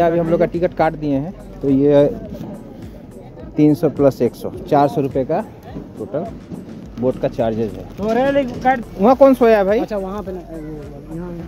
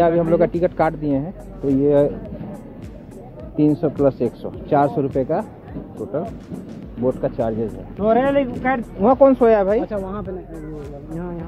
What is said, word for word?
अभी हम लोग का टिकट काट दिए हैं, तो ये तीन सौ प्लस एक सौ चार सौ रुपये का टोटल बोट का चार्जेस है। तो वहाँ कौन सोया है भाई? अच्छा वहाँ पे